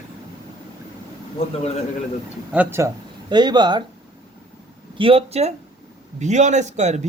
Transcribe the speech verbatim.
বন্ধ করে দেখা গেলে ধরছি। আচ্ছা এইবার কি হচ্ছে ভি ওয়ান স্কোয়ার